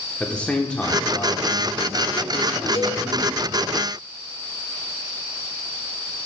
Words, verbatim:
At the same time, allow